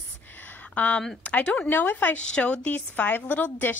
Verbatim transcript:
Um, I don't know if I showed these five little dishes